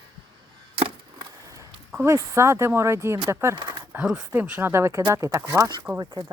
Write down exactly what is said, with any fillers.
Коли садимо, радіємо, тепер грустим, що треба викидати, так важко викидати.